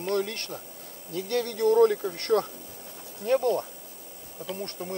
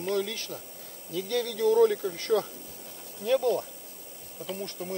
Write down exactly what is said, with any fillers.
Мной лично нигде видеороликов еще не было, потому что мы